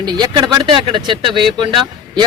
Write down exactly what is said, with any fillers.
ఎక్కడ పడితే అక్కడ చెత్త వేయకుండా